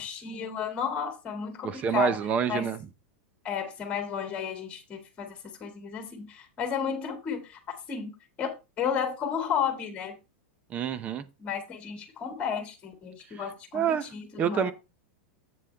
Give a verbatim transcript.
mochila. Nossa, muito Por ser mais complicado. longe, né? Mas é, pra ser mais longe, aí a gente teve que fazer essas coisinhas assim. Mas é muito tranquilo. Assim, eu, eu levo como hobby, né? Uhum. Mas tem gente que compete, tem gente que gosta de Ah, competir e tudo eu mais. também